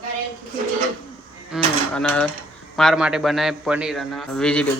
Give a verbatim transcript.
અને મારા માટે બનાવે પનીર અને વેજીટેબલ.